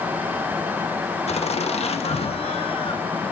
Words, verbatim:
(no speech)